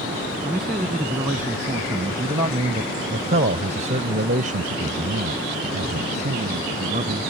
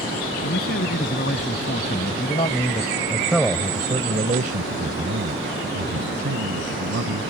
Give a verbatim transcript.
say that it is a relation of short term, we do not mean that a fellow has a certain relationship with you, as a true loving